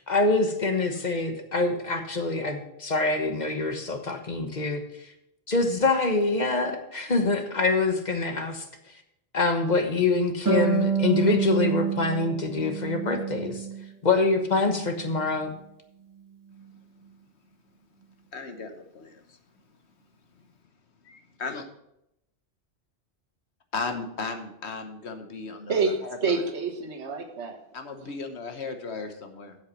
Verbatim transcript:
I was gonna say, I actually, I'm sorry, I didn't know you were still talking to Josiah. I was gonna ask um, what you and Kim individually were planning to do for your birthdays. What are your plans for tomorrow? I ain't got no plans. I'm I'm I'm I'm gonna be on a Stay, hair dryer. staycationing. I like that. I'm gonna be under a hair dryer somewhere.